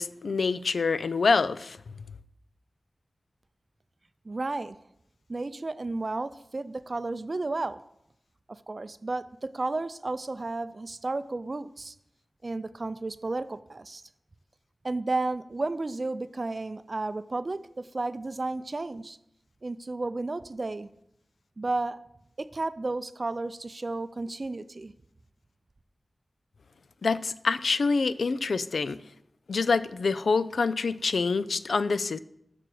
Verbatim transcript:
nature and wealth. Right. Nature and wealth fit the colors really well, of course, but the colors also have historical roots in the country's political past. And then when Brazil became a republic, the flag design changed into what we know today, but it kept those colors to show continuity. That's actually interesting. Just like the whole country changed on the system.